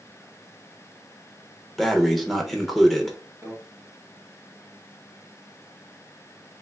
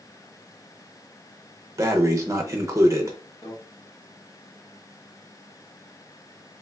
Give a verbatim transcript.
Batteries not included.